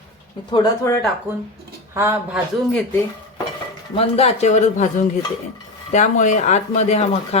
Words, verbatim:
मी थोडा थोडा टाकून हा भाजून घेते, मंद आचेवरच भाजून घेते, त्यामुळे आतमध्ये हा मखाना